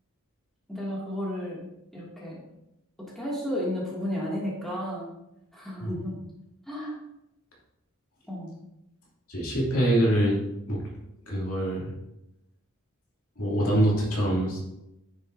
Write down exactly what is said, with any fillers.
내가 그거를 이렇게 어떻게 할 수 있는 부분이 아니니까. 음. 어. 이제 실패를 뭐 그걸 뭐 오답노트처럼